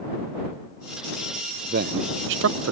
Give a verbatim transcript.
Bene, structure